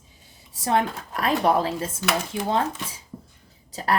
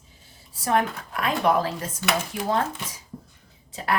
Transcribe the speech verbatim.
So I'm eyeballing this milk. You want to add